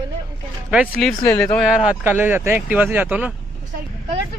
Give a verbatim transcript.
Guys sleeves ले लेता हूँ यार, हाथ काले हो जाते हैं, एक्टिवा से जाता हूँ ना। कलर तो